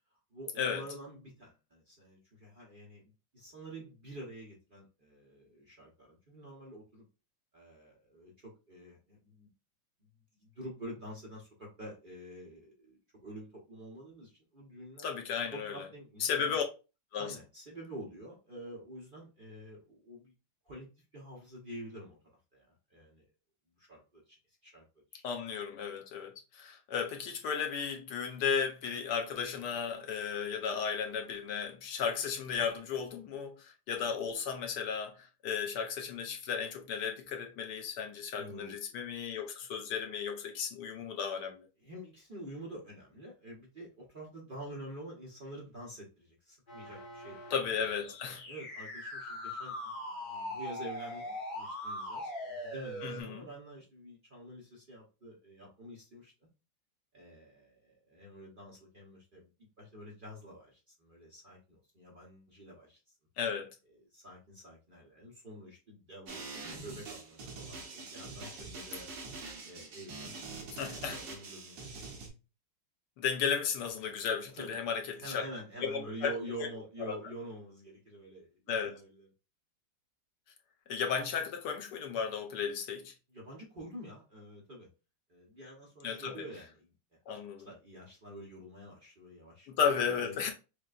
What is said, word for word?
Bu Evet. onlardan bir tanesi. Hani, çünkü her yani, insanları bir araya getiren, eee, şarkılardan. Çünkü normalde oturup, eee, çok, eee, emm, durup böyle dans eden sokakta, eee, çok öyle bir toplum olmadığımız için bu düğünler Tabii ki, aynen o öyle. tarafta hem Sebebi o insanları lazım. Aynen, sebebi oluyor. Eee, o yüzden, eee, o bir kolektif bir hafıza diyebilirim o tarafta ya. Yani, bu şarkılar için, eski şarkılar için. Anlıyorum, evet, evet. Eee, peki hiç böyle bir düğünde bir arkadaşına, eee, ya da ailende birine şarkı seçiminde yardımcı oldun mu? Ya da olsan mesela, eee, şarkı seçiminde çiftler en çok nelere dikkat etmeli sence? Şarkının Iıı ritmi mi yoksa sözleri mi yoksa ikisinin uyumu mu daha önemli? Hem ikisinin uyumu da önemli. Eee, bir de o tarafta daha önemli olan insanları dans ettirecek, sıkmayacak bir şey Tabii, olması evet. lazım. Evet, arkadaşım, işte, geçen bu yaz evlendi, geçtiğimiz yaz. Gidemedim Hı biz ama hı. benden, işte, bir çalma listesi yaptı, eee, yapmamı istemişti. Eee, hem öyle danslık hem, işte, ilk başta böyle cazla başlasın, böyle sakin olsun, yabancıyla başlasın. Evet. Eee, sakin sakin ilerleyelim. Sonra, işte, devasa göbek atmaca falan, işte, yerden tepelere, eee, evlilik, eee, ömrümüzü Dengelemişsin aslında güzel bir şekilde Tabii. hem hareketli Hem şarkı aynen, hemen böyle yo yoğun ol yo yoğun olmamız gerekir öyle Evet. tabirle. E, yabancı şarkı da koymuş muydun bu arada o playlist'e hiç? Yabancı koydum ya, eee, tabii. Eee, bir yerden sonra E, şey oluyor tabii. yani, eee, Anladım. yaşlar yaşlılar böyle yorulmaya başlıyor, böyle yavaş Tabii, evet.